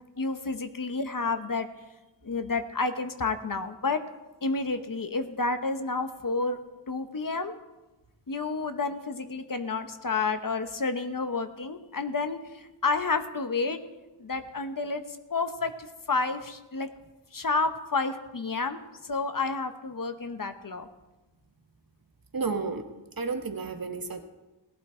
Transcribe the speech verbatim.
you physically have that, that I can start now. But immediately, if that is now four two p.m., you then physically cannot start or studying or working, and then I have to wait that until it's perfect five, like sharp five p.m., so I have to work in that law. No, I don't think I have any such.